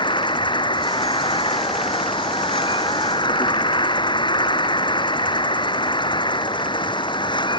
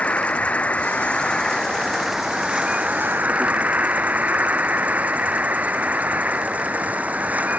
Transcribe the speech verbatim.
(no speech)